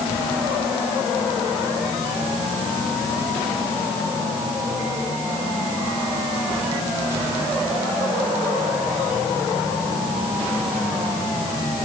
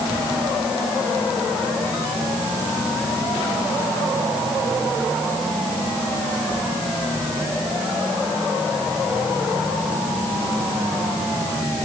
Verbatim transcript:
(no speech)